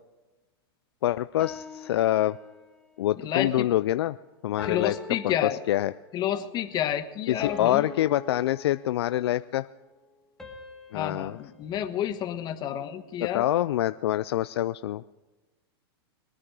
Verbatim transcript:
Purpose वो तो तुम लाइफ की ढूंढोगे ना, तुम्हारे लाइफ का फिलोसफी क्या है? पर्पस क्या है। फिलोसफी क्या है कि किसी यार हम। और के बताने से तुम्हारे लाइफ का। हाँ हाँ, हाँ। मैं वही समझना चाह रहा हूँ कि यार। बताओ, मैं तुम्हारी समस्या को सुनूं।